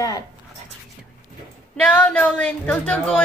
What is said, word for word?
Dad. No, Nolan, those don't go in.